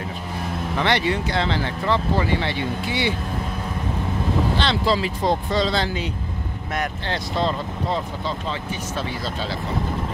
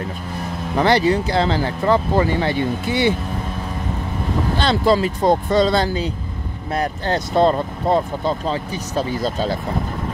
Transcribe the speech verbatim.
Na megyünk, elmennek trappolni, megyünk ki. Nem tudom, mit fogok fölvenni, mert ez tarthatatlan, hogy tiszta víz a telefon.